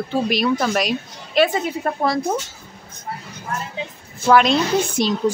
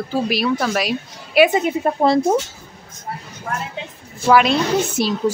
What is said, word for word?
tubinho também. Esse aqui fica quanto? quarenta e cinco. quarenta e cinco.